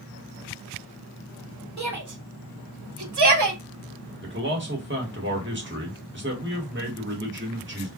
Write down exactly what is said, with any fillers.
Damn it! Damn it! The colossal fact of our history is that we have made the religion of Jesus.